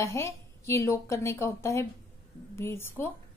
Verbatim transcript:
है, ये लॉक करने का होता है बीड्स को।